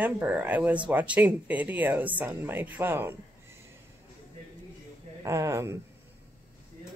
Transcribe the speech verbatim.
remember I was watching videos on my phone. Um,